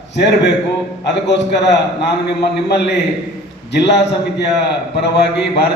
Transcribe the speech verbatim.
ಸೇರಬೇಕು. ಅದಕ್ಕೋಸ್ಕರ ನಾನು ನಿಮ್ಮ ನಿಮ್ಮಲ್ಲಿ ಜಿಲ್ಲಾ ಸಮಿತಿಯ ಪರವಾಗಿ ಭಾರತ